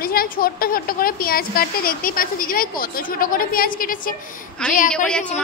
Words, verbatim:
বলেছিলাম ছোট্ট ছোট্ট করে পেঁয়াজ কাটতে, দেখতেই পাচ্ছ দিদিভাই কত ছোট করে পেঁয়াজ কেটেছে।